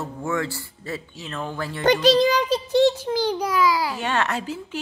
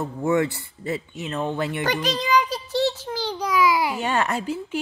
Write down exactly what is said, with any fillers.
words that, you know, when you're but doing... But then you have to teach me that. Yeah, I've been teaching